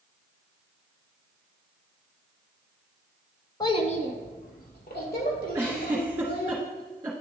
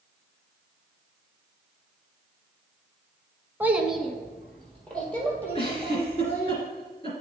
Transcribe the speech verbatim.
Hola, Miriam. Estamos preguntando por